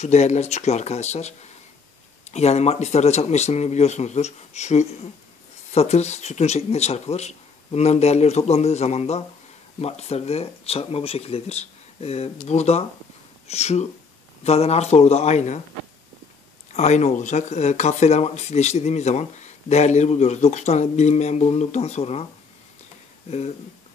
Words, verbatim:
şu değerler çıkıyor arkadaşlar. Yani matrixlerde çarpma işlemini biliyorsunuzdur. Şu satır sütun şeklinde çarpılır. Bunların değerleri toplandığı zaman da matrixlerde çarpma bu şekildedir. Ee, burada şu zaten her soruda aynı. Aynı olacak. Ee, katsayılar matrisiyle eşitlediğimiz zaman değerleri buluyoruz. dokuz tane bilinmeyen bulunduktan sonra e,